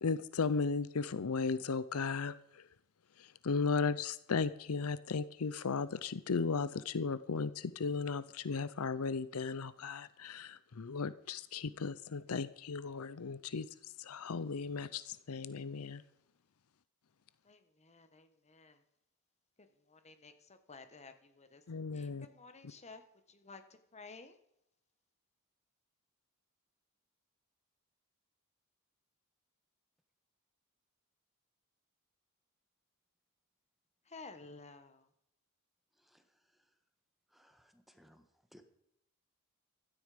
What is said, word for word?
in so many different ways, oh God. And Lord, I just thank you. I thank you for all that you do, all that you are going to do, and all that you have already done, oh God. And Lord, just keep us, and thank you, Lord, in Jesus' holy and matchless name, amen. Amen, amen. Good morning, Nick. So glad to have you with us. Amen. Good morning, Chef. Would you like to pray? Hello. Dear, dear,